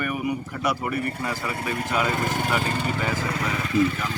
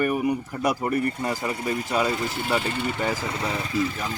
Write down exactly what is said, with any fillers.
ਉਹਨੂੰ ਖੱਡਾ ਥੋੜੀ ਵਿਖਣਾ, ਸੜਕ ਦੇ ਵਿਚਾਲੇ ਕੋਈ ਸਿੱਧਾ ਡਿੱਗ ਵੀ ਪੈ ਸਕਦਾ ਹੈ।